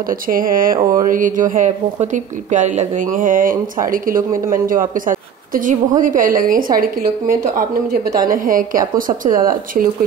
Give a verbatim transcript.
बहुत अच्छे हैं और ये जो है बहुत ही प्यारी लग रही हैं इन साड़ी के लुक में। तो मैंने जो आपके साथ तो जी बहुत ही प्यारी लग रही है साड़ी के लुक में। तो आपने मुझे बताना है कि आपको सबसे ज़्यादा अच्छी लुक